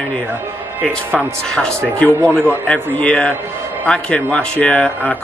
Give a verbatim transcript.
Here, it's fantastic. You'll want to go every year. I came last year and I